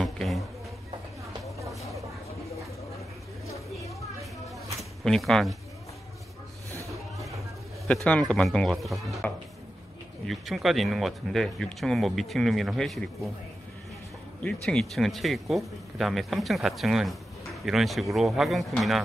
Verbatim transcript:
오케이. 보니까 베트남에서 만든 것 같더라고요. 육 층까지 있는 것 같은데 육 층은 뭐 미팅룸이랑 회의실 있고 일 층, 이 층은 책 있고 그 다음에 삼 층, 사 층은 이런 식으로 학용품이나